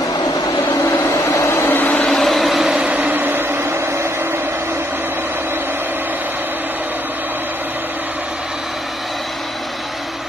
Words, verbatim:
(no speech)